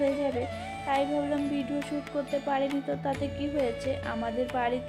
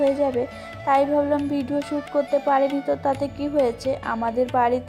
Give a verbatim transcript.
হয়ে যাবে, তাই ভাবলাম ভিডিও শ্যুট করতে পারিনি তো তাতে কি হয়েছে, আমাদের বাড়িতে